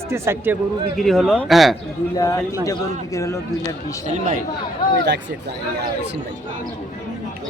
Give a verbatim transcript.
আজকে চারটে গরু বিক্রি হলো, হ্যাঁ দুই লাখ তিনটে গরু বিক্রি হলো দুই লাখ বিশ।